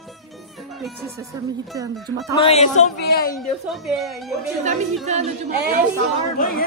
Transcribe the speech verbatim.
Letícia, você tá me irritando de uma tal Mãe, forma. eu sou bem ainda, eu sou bem ainda. Você tá me irritando de uma tal forma.